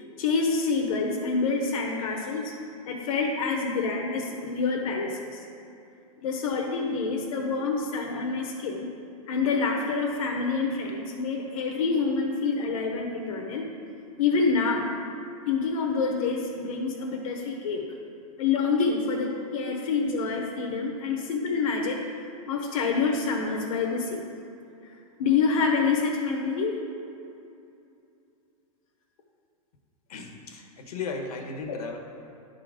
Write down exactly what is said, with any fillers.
chased seagulls, and built sandcastles that felt as grand as real palaces. The salty breeze, the warm sun on my skin, and the laughter of family and friends made every moment feel alive and eternal. Even now, thinking of those days brings a bittersweet ache, a longing for the carefree joy, freedom, and simple magic of childhood summers by the sea. Do you have any such memory? Actually, I, I didn't travel.